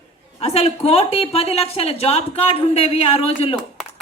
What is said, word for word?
అసలు కోటి పది లక్షల జాబ్ కార్డులు ఉండేవి ఆ రోజుల్లో.